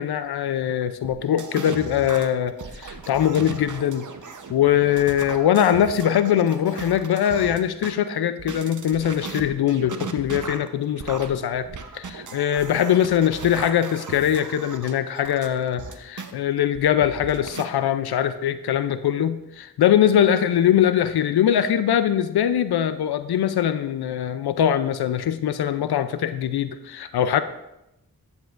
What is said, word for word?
هنا آه، في مطروح كده بيبقى طعمه جامد جدا. و... وانا عن نفسي بحب لما بروح هناك بقى يعني اشتري شويه حاجات كده. ممكن مثلا اشتري هدوم بحكم ان بيبقى في هناك هدوم مستورده ساعات. آه، بحب مثلا اشتري حاجه تذكاريه كده من هناك، حاجه آه، للجبل، حاجه للصحراء، مش عارف ايه الكلام ده كله. ده بالنسبه للأخ... لليوم اللي قبل الاخير. اليوم الاخير بقى بالنسبه لي ب... بقضيه مثلا آه، مطاعم، مثلا اشوف مثلا مطعم فاتح جديد او حاجه